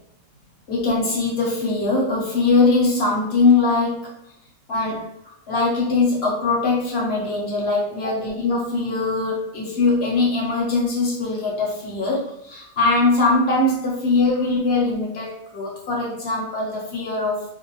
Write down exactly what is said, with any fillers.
We can see the fear. A fear is something like, and like it is a protect from a danger. Like we are getting a fear. If you any emergencies, will get a fear, and sometimes the fear will be a limited growth. For example, the fear of